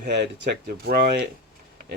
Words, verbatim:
had Detective Bryant